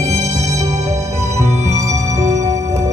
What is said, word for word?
(no speech)